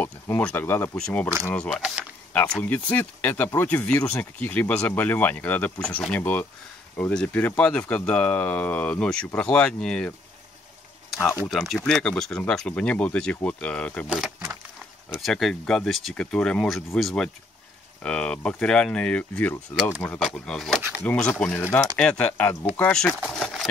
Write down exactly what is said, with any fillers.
ну можно тогда, допустим, образно назвать. А фунгицид это против вирусных каких-либо заболеваний, когда, допустим, чтобы не было вот эти перепадов, когда ночью прохладнее, а утром теплее, как бы, скажем так, чтобы не было вот этих вот, как бы, всякой гадости, которая может вызвать э, бактериальные вирусы, да, вот можно так вот назвать. Думаю, запомнили, да? Это от букашек.